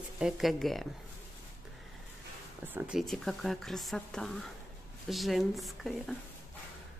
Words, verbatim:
ЭКГ. Посмотрите, какая красота женская.